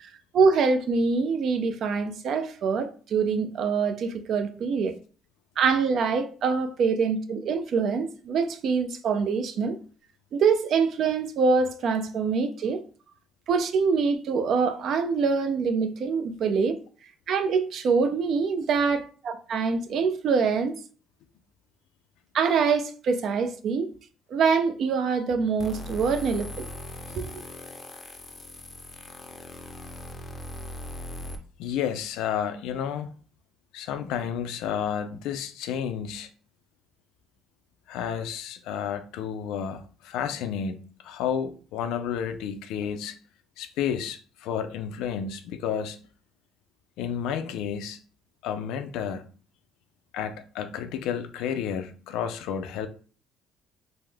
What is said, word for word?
who helped me redefine self worth during a difficult period. Unlike a parental influence, which feels foundational, this influence was transformative, pushing me to a unlearn limiting belief, and it showed me that sometimes influence arrives precisely when you are the most vulnerable. Yes, uh, you know, sometimes uh, this change has uh, to uh, fascinate how vulnerability creates space for influence because in my case, a mentor at a critical career crossroad helped